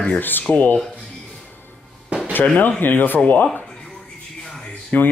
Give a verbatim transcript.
your school. Treadmill? You gonna go for a walk?